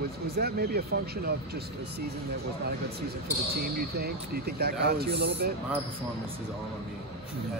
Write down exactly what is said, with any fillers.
Was, was that maybe a function of just a season that was not a good season for the team, do you think? Do you think that, that got to you a little bit? My performance is all on me. Mm-hmm.